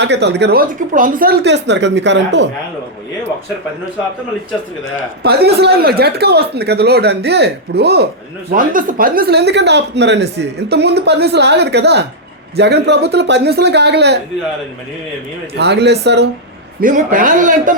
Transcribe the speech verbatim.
నాకైతే అందుకే రోజుకి ఇప్పుడు వంద సార్లు తీస్తున్నారు కదా మీ కరెంటు. పది నిమిషాలు జట్కా వస్తుంది కదా లోడ్ అంది. ఇప్పుడు వంద పది నిమిషాలు ఎందుకంటే ఆపుతున్నారు అనేసి. ఇంత ముందు పది నిమిషాలు ఆగదు కదా. జగన్ ప్రభుత్వం పది నిమిషాలకు ఆగలే ఆగలేదు సార్. మేము ప్యానల్ అంటే